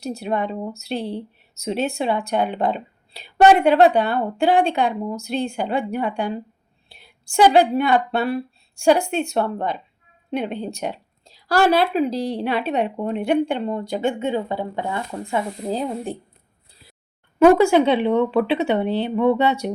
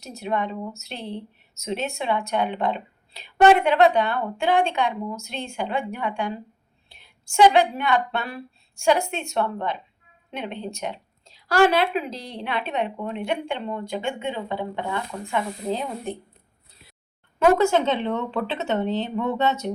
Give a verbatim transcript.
సృష్టించిన వారు శ్రీ సురేశ్వరాచార్యుల వారు. వారి తర్వాత ఉత్తరాధికారము శ్రీ సర్వజ్ఞాతన్ సర్వజ్ఞాత్మం సరస్వతి స్వామి వారు నిర్వహించారు. ఆనాటి నుండి ఈనాటి వరకు నిరంతరము జగద్గురు పరంపర కొనసాగుతూనే ఉంది. మూకశంకరులు పుట్టుకతోనే మూగా